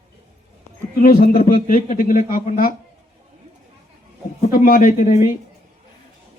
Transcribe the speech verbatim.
పుట్టినరోజు సందర్భంగా కేక్ కటింగ్లే కాకుండా కుటుంబాలు అయితేనేమి